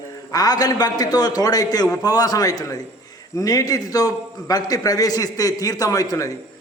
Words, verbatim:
ఆకలి భక్తితో తోడైతే ఉపవాసం అవుతున్నది, నీటితో భక్తి ప్రవేశిస్తే తీర్థమవుతున్నది,